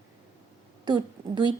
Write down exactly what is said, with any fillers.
দুই